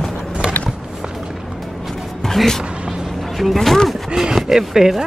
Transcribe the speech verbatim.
Venga, espera.